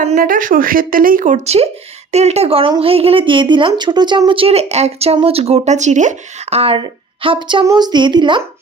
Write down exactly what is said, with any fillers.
রান্নাটা সর্ষের তেলেই করছি। তেলটা গরম হয়ে গেলে দিয়ে দিলাম ছোটো চামচের এক চামচ গোটা জিরে আর হাফ চামচ দিয়ে দিলাম